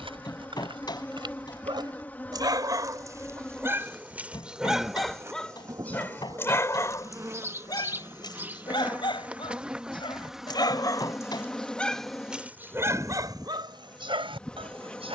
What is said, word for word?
(no speech)